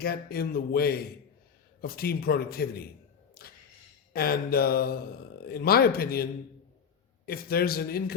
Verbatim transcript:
get in the way of team productivity. And uh, in my opinion, if there's an inconsistent